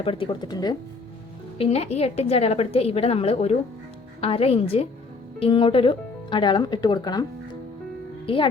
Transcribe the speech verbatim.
അടയാളപ്പെടുത്തി കൊടുത്തിട്ടുണ്ട്. പിന്നെ ഈ എട്ട് ഇഞ്ച് അടയാളപ്പെടുത്തിയ ഇവിടെ നമ്മൾ ഒരു അര ഇഞ്ച് ഇങ്ങോട്ടൊരു അടയാളം ഇട്ട് കൊടുക്കണം. ഈ